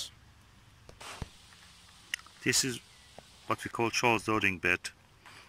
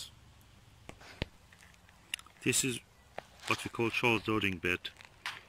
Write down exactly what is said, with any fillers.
This is what we call Charles Darwin bed.